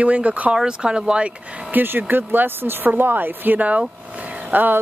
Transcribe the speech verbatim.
Viewing a car is kind of like, gives you good lessons for life, you know. Uh,